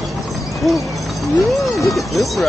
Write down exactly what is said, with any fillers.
Ooh, look at this ride.